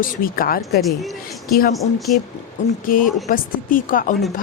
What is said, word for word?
स्वीकार करें कि हम उनके उनके उपस्थिति का अनुभव